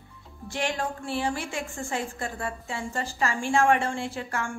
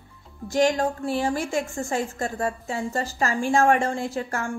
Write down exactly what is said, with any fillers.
जे लोक नियमित एक्सरसाइज करतात त्यांचा स्टॅमिना वाढवण्याचे काम